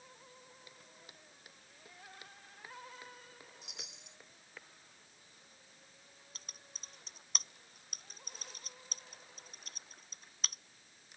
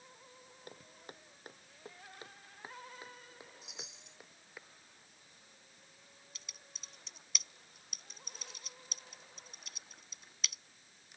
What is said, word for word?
(no speech)